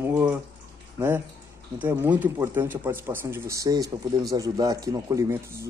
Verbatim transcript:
amor, né? Então é muito importante a participação de vocês para poder nos ajudar aqui no acolhimento dos